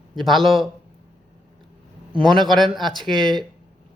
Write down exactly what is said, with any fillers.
যে ভালো মনে করেন আজকে